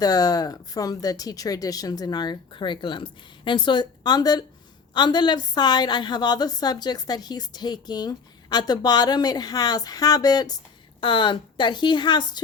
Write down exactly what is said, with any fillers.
the from the teacher editions in our curriculums. And so on the on the left side, I have all the subjects that he's taking. At the bottom, it has habits um, that he has to